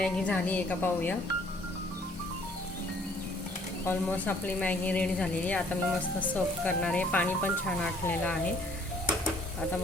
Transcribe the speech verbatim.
Maggi झाली आहे का पाहूया. ऑलमोस्ट आपली मॅगी रेडी झालेली आहे. आता मी मस्त सर्व करणार आहे. पाणी पण छान आटलेलं आहे. आता